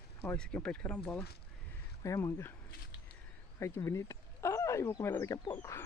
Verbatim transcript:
Ó, esse aqui é um pé de carambola. Olha a manga. Olha que bonito. Ai, eu vou comer ela daqui a pouco.